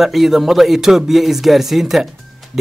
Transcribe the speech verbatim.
ciidamada Itoobiya isgaarsiinta